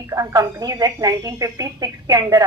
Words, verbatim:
companies act nineteen fifty six के under